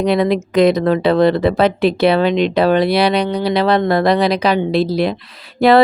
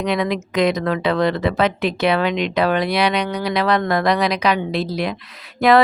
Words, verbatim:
ഇങ്ങനെ നിൽക്കായിരുന്നു കേട്ടോ, വെറുതെ പറ്റിക്കാൻ വേണ്ടിയിട്ട് അവൾ. ഞാൻ അങ്ങനെ വന്നത് അങ്ങനെ കണ്ടില്ല. ഞാൻ